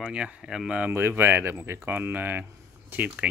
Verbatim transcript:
Vâng nha, em mới về được một cái con chim cánh